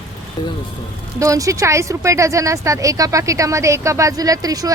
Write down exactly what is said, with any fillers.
दोनशे चाळीस रुपये डझन असतात. एका पाकिटामध्ये एका बाजूला त्रिशूळ